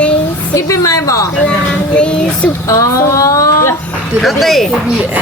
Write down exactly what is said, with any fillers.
กินเป็นไม้บอกอ๋อตื่นเต้น